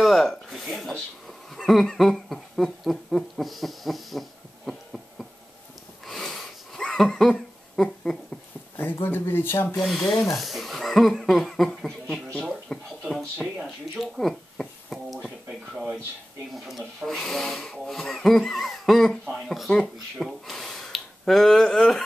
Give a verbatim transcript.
Look at that. Are you going to be the champion gainer? Resort, Hutton on Sea, as usual. Always get big crowds, even from the first round all the way to the finals that we show.